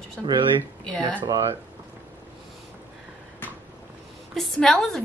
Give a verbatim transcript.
or something. Really? Yeah. That's a lot. The smell is